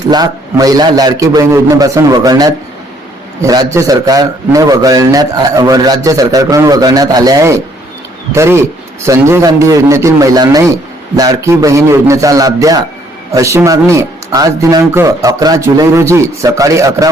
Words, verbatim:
लाख महिला लाडकी बहीण योजनेपासून वगळण्यात राज्य सरकारने वगळण्यात राज्य सरकारकडून वगळण्यात आले आहे, तरी संजय गांधी योजनेतील महिलांनाही लाडकी बहीण योजनेचा लाभ द्या अशी मागणी आज दिनांक अकरा जुलै रोजी सकाळी अकरा